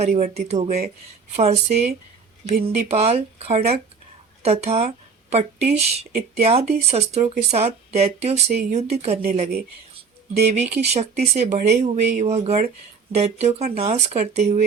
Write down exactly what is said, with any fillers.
परिवर्तित हो गए। फरसे, भिंडीपाल, खड़क तथा पट्टिश इत्यादि शस्त्रों के साथ दैत्यों से युद्ध करने लगे। देवी की शक्ति से बढ़े हुए वह गण दैत्यों का नाश करते हुए